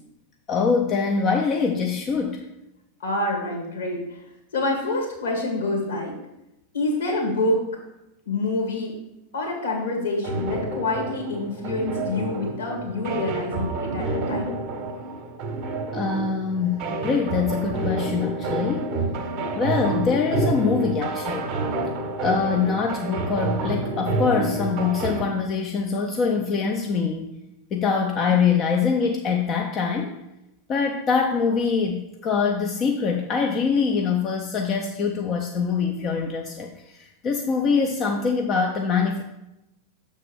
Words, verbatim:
Oh, then why late? Just shoot. Alright, great. So my first question goes like, is there a book, movie, or a conversation that quietly influenced you without you realizing it at the time? Um, Great, that's a good question actually. Well, there is a movie actually. Uh, not book or like, of course, some books and conversations also influenced me without I realizing it at that time. But that movie called The Secret, I really, you know, first suggest you to watch the movie if you're interested. This movie is something about the manif-